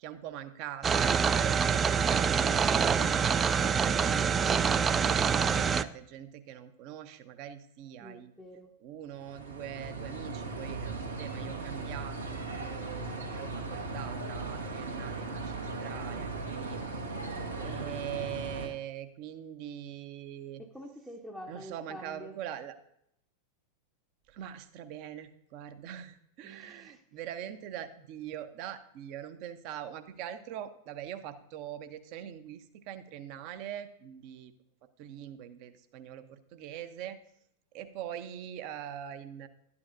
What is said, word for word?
che è un po' mancato. C'è gente che non conosce, magari sì, hai uno, due, due amici, poi non so te, ma io ho cambiato una quest'altra triennale magistrale, e quindi... E come ti sei trovata? Non so, mancava proprio la... la... Ma strabene, guarda. Veramente da Dio, da Dio, non pensavo, ma più che altro, vabbè, io ho fatto mediazione linguistica in triennale, quindi ho fatto lingue, inglese, spagnolo, portoghese, e poi eh, in